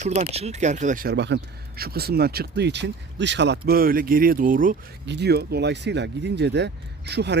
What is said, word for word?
şuradan çıkık ya arkadaşlar, bakın şu kısımdan çıktığı için dış halat böyle geriye doğru gidiyor. Dolayısıyla gidince de şu hareket